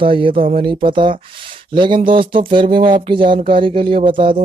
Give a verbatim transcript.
सकता है ये तो हमें नहीं पता, लेकिन दोस्तों फिर भी मैं आपकी जानकारी के लिए बता दूं